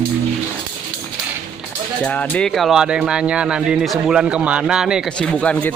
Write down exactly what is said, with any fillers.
Jadi kalau ada yang nanya nanti ini sebulan kemana nih kesibukan kita